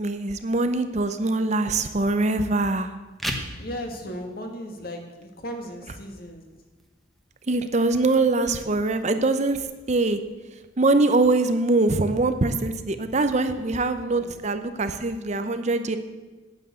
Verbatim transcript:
Means money does not last forever. Yes, so money is like it comes in seasons. It does not last forever. It doesn't stay. Money always move from one person to the other. That's why we have notes that look as if they are hundred years.